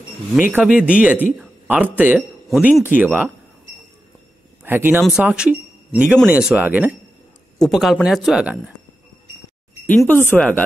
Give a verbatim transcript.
මේ කවියේ දී ඇති අර්ථය හොඳින් කියවා හැකිනම් සාක්ෂි නිගමනය සොයාගෙන උපකල්පනයක් සොයා ගන්න. ඉන්පසු සොයාගත්